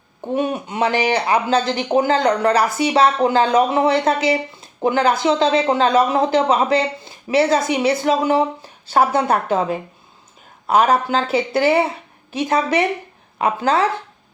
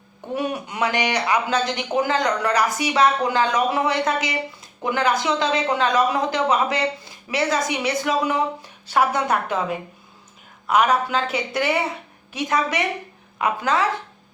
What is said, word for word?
মানে আপনার যদি কন্যা রাশি বা কন্যা লগ্ন হয়ে থাকে, কন্যা রাশি হতে হবে, কন্যা লগ্ন হতে হবে, মেষ রাশি মেষ লগ্ন, সাবধান থাকতে হবে। আর আপনার ক্ষেত্রে কি থাকবেন, আপনার